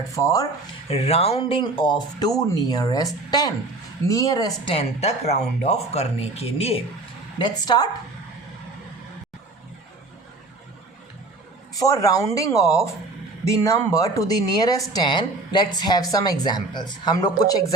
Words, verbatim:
for rounding off to nearest ten. Nearest ten तक round off करने के लिए. Let's start. For rounding off the number to the nearest ten, let's have some examples. हम लोग कुछ